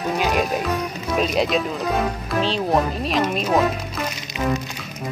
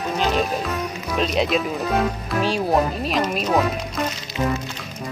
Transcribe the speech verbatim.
punya ya guys, beli aja dulu miwon. Ini yang miwon.